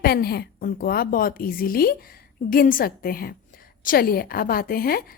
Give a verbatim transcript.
Pen हैं, उनको आप बहुत इजीली गिन सकते हैं। चलिए अब आते हैं